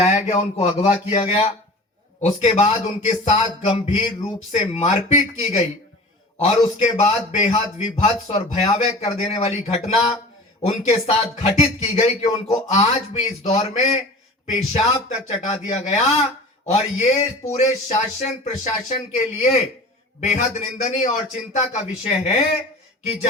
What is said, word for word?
लाया गया, उनको अगवा किया गया। उसके बाद उनके साथ गंभीर रूप से मारपीट की गई और उसके बाद बेहद विभत्स और भयावह कर देने वाली घटना उनके साथ घटित की गई कि उनको आज भी इस दौर में पेशाब तक चटा दिया गया। और ये पूरे शासन प्रशासन के लिए बेहद निंदनीय और चिंता का विषय है कि